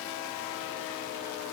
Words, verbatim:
(no speech)